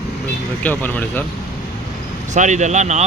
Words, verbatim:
Okay open ಮಾಡಿ sir. Sir ಇದೆಲ್ಲ ನಾವು